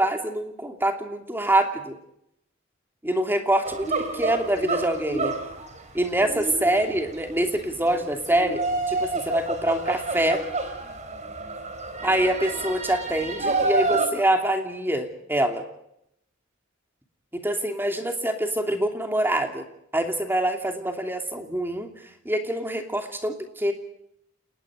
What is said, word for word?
base num contato muito rápido e num recorte muito pequeno da vida de alguém, né? E nessa série, nesse episódio da série, tipo assim, você vai comprar um café, aí a pessoa te atende e aí você avalia ela. Então assim, imagina se a pessoa brigou com o namorado, aí você vai lá e faz uma avaliação ruim e aquilo é um recorte tão pequeno